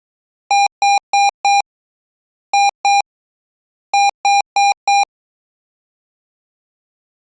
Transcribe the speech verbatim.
(no speech)